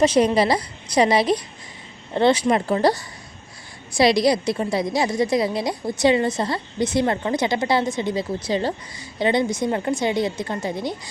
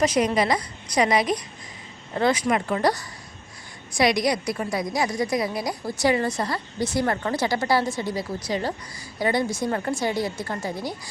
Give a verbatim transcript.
ಶೇಂಗಾನ ಚೆನ್ನಾಗಿ ರೋಸ್ಟ್ ಮಾಡಿಕೊಂಡು ಸೈಡಿಗೆ ಎತ್ತಿಕೊಳ್ತಾ ಇದ್ದೀನಿ. ಅದ್ರ ಜೊತೆಗೆ ಹಂಗೆ ಹುಚ್ಚೆಳ್ಳು ಸಹ ಬಿಸಿ ಮಾಡಿಕೊಂಡು ಚಟಪಟ ಅಂತ ಸಿಡಿಬೇಕು ಹುಚ್ಚೆಳ್ಳು, ಎರಡನ್ನು ಬಿಸಿ ಮಾಡ್ಕೊಂಡು ಸೈಡಿಗೆ ಎತ್ತಿಕೊಳ್ತಾ ಇದ್ದೀನಿ.